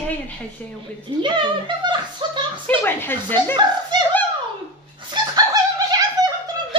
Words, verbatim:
هاي الحاجه يا ولدي. لا دابا راه خصها خصها ايوا الحاجه لا خصك تقرقيهم باش عارفيهم تردوا.